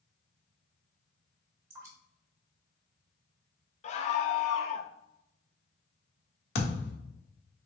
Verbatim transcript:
(no speech)